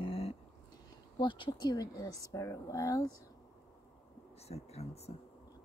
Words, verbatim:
What took you into the spirit world? You said cancer.